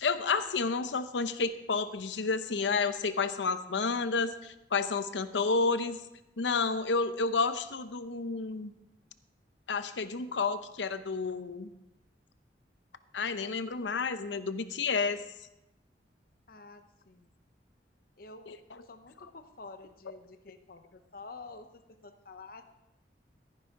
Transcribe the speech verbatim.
Eu, assim, eu não sou fã de fake pop, de dizer assim, ah, eu sei quais são as bandas, quais são os cantores. Não, eu, eu gosto do. Acho que é de um coque que era do. Ai, nem lembro mais, né, do B T S. Ah, sim. Eu, eu sou muito por fora de, de K-pop. Eu só ouço as pessoas falar.